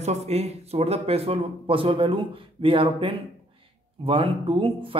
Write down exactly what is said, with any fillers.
of A. So what is the possible possible value? We are obtained one, two, five.